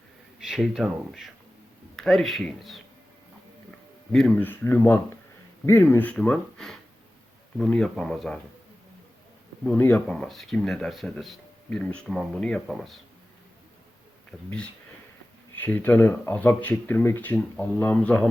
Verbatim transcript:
şeytan olmuş. Her şeyiniz. Bir Müslüman, bir Müslüman bunu yapamaz abi. Bunu yapamaz. Kim ne derse desin. Bir Müslüman bunu yapamaz. Biz şeytanı azap çektirmek için Allah'ımıza hamd